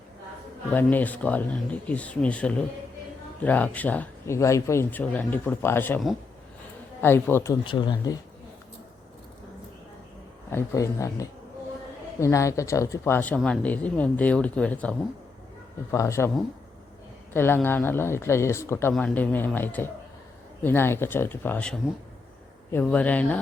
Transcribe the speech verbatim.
ఇవన్నీ వేసుకోవాలండి. కిస్మిస్లు, ద్రాక్ష. ఇవి అయిపోయింది చూడండి. ఇప్పుడు పాశము అయిపోతుంది చూడండి. అయిపోయిందండి. వినాయక చవితి పాశం అండి ఇది. మేము దేవుడికి పెడతాము ఈ పాశము. తెలంగాణలో ఇట్లా చేసుకుంటామండి మేమైతే వినాయక చవితి పాశము. ఎవరైనా